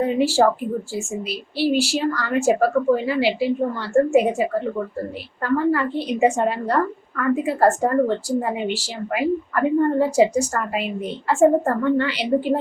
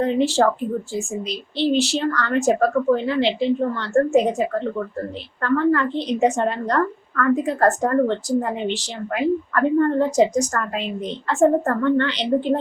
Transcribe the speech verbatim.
అందరినీ షాక్ కి గురిచేసింది. ఈ విషయం ఆమె చెప్పకపోయినా నెట్టింట్లో మాత్రం తెగ చక్కర్లు కొడుతుంది. తమన్నాకి ఇంత సడన్ గా ఆర్థిక కష్టాలు వచ్చిందనే విషయంపై అభిమానుల చర్చ స్టార్ట్ అయింది. అసలు తమన్నా ఎందుకు ఇలా